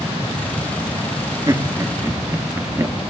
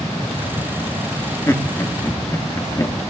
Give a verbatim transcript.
(no speech)